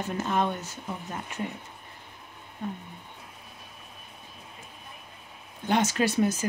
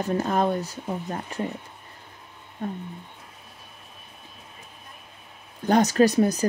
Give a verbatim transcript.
seven hours of that trip. Um, last Christmas